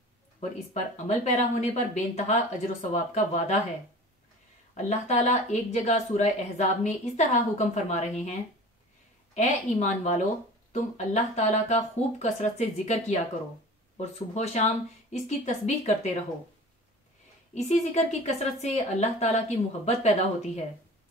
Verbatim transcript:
और इस पर अमल पैरा होने पर बेइंतहा अजर सवाब का वादा है। अल्लाह ताला एक जगह सूरह अहज़ाब में इस तरह हुक्म फरमा रहे हैं, ए ईमान वालो, तुम अल्लाह ताला का खूब कसरत से जिक्र किया करो और सुबह शाम इसकी तस्बीह करते रहो। इसी जिक्र की कसरत से अल्लाह ताला की मोहब्बत पैदा होती है